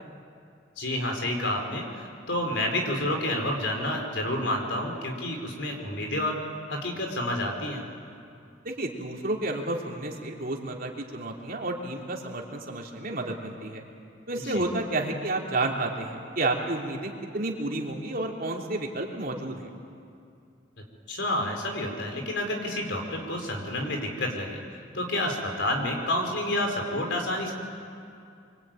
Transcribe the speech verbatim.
जी हाँ, सही कहा आपने। तो मैं भी दूसरों के अनुभव जानना ज़रूर मानता हूँ क्योंकि उसमें उम्मीदें और हकीकत समझ आती हैं। देखिए, दूसरों के अनुभव सुनने से रोजमर्रा की चुनौतियां और टीम का समर्थन समझने में मदद मिलती है। तो इससे जी, होता क्या है कि आप जान पाते हैं कि आपकी उम्मीदें कितनी पूरी होंगी और कौन से विकल्प मौजूद हैं। अच्छा ऐसा भी होता है। लेकिन अगर किसी डॉक्टर को संतुलन में दिक्कत लगे, तो क्या अस्पताल में काउंसलिंग या सपोर्ट आसानी से